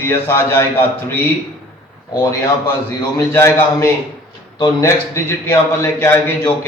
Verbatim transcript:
C S आ जाएगा three और यहाँ पर जीरो मिल जाएगा हमें। तो नेक्स्ट डिजिट यहाँ पर लेके आएंगे जो